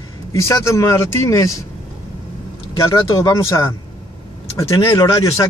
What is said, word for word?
Isaac Martínez, que al rato vamos a, a tener el horario exacto